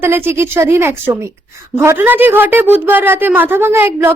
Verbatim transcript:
চিকিৎসাধীন এক শ্রমিক। ঘটনাটি ঘটে বুধবার রাতে মাথাভাঙ্গা এক ব্লক